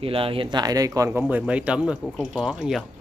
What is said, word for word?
Thì là hiện tại đây còn có mười mấy tấm thôi, cũng không có nhiều.